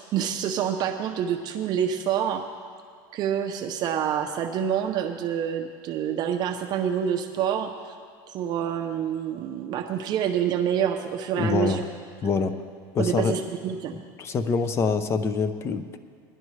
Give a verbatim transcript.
ne se rendent pas compte de tout l'effort que ça, ça demande de, de, d'arriver à un certain niveau de sport pour euh, accomplir et devenir meilleur au fur et à Voilà, mesure, voilà. Bah, pour ça, dépasser ré- cette limite. tout simplement, ça, ça devient plus,